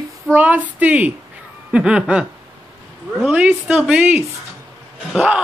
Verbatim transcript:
Frosty! Release the beast!